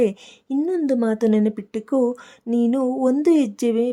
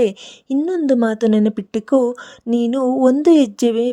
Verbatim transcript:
ಇನ್ನೊಂದು ಮಾತು ನೆನಪಿಟ್ಟುಕೋ, ನೀನು ಒಂದು ಹೆಜ್ಜೆ